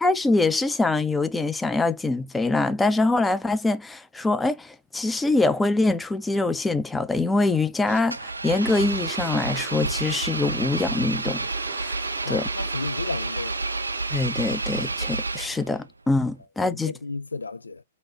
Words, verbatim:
开始也是想有点想要减肥啦，但是后来发现说，哎，其实也会练出肌肉线条的，因为瑜伽严格意义上来说，其实是一个无氧运动。对，它其实无氧运动。对对对，确是的，嗯，大家其实第一次了解。